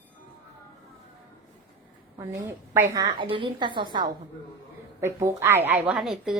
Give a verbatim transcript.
วันนี้ไปหาไอเดลินตาเสาๆไปปลุกไอ้ไอ้ว่าให้ตื่น